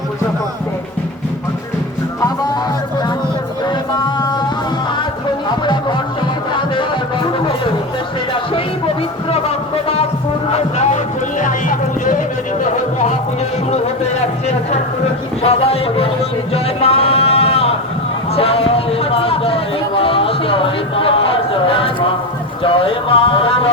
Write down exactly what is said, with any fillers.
সেই পবিত্র বঙ্গমাস পূর্ণ শুরু হতে যাচ্ছে। সবাই বলুন জয় মা, জয় মা, জয় মা, জয় মা, জয় মা।